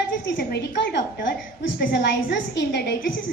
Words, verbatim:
Is a medical doctor who specializes in the digestive system.